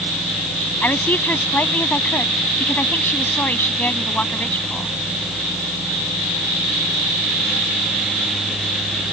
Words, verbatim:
I received her as politely as I could, because I think she was sorry she dared me to walk a ridgepole.